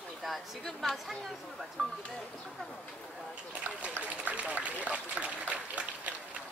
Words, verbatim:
지금 막 산 연습을 마쳤는데